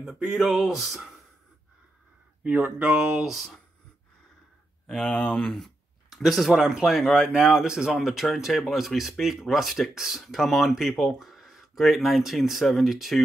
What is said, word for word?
the Beatles, New York Dolls. Um, this is what I'm playing right now. This is on the turntable as we speak. Rustics, Come On People. Great nineteen seventy-two